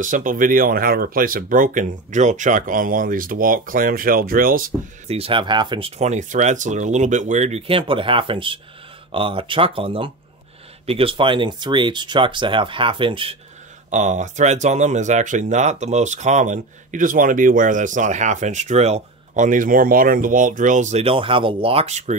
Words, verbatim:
A simple video on how to replace a broken drill chuck on one of these DeWalt clamshell drills. These have half inch twenty threads, so they're a little bit weird. You can't put a half inch uh, chuck on them, because finding three eighths chucks that have half inch uh, threads on them is actually not the most common. You just want to be aware that it's not a half inch drill. On these more modern DeWalt drills, they don't have a lock screw